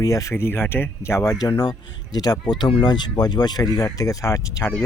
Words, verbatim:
রিয়া ফেরিঘাটে যাওয়ার জন্য, যেটা প্রথম লঞ্চ বজবজ ফেরিঘাট থেকে ছাড়বে।